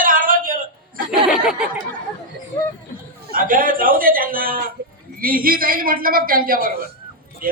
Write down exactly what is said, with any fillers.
अगं जाऊ दे त्यांना. मीही जाईल म्हटलं मग त्यांच्या बरोबर.